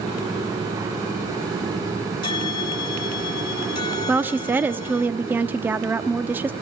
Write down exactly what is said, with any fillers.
Well, she said as Julia began to gather up more dishes.